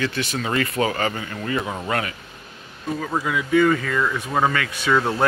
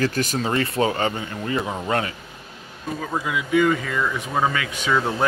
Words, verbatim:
Get this in the reflow oven and we are going to run it. What we're going to do here is we want to make sure the